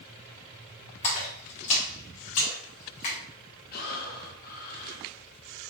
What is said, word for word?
(no speech)